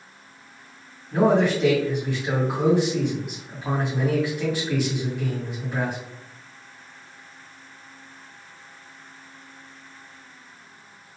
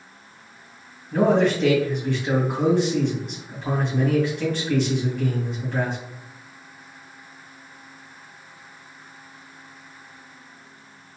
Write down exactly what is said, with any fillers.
No other state has bestowed closed seasons upon as many extinct species of game as Nebraska.